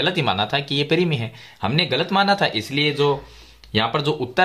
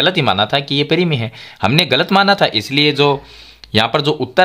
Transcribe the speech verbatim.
गलत ही माना था कि ये परी में है, हमने गलत माना था, इसलिए जो यहाँ पर जो उत्तर